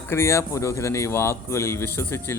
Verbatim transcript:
സക്കറിയ പുരോഹിതൻ ഈ വാക്കുകളിൽ വിശ്വസിച്ചില്ല.